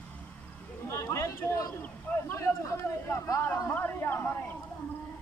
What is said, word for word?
Maria, Maria.